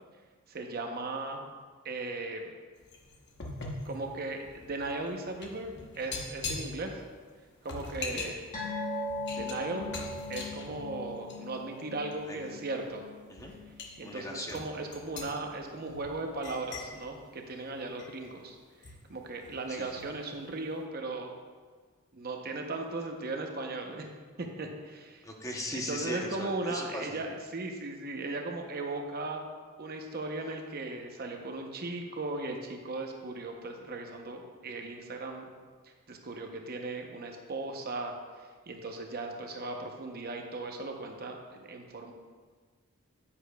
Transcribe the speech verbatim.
Se llama eh, como que Denial is a River, es, es en inglés. Como que denial es como no admitir algo que es cierto. Uh-huh. Entonces es como, es, como una, es como un juego de palabras, ¿no? Que tienen allá los gringos. Como que la negación es un río, pero no tiene tanto sentido en español. Ok, sí, Entonces sí, sí, es como eso, una, eso ella, sí, sí, sí, ella como evoca una historia en la que salió con un chico y el chico descubrió, pues revisando el Instagram, descubrió que tiene una esposa y entonces ya después se va a profundidad y todo eso lo cuenta en forma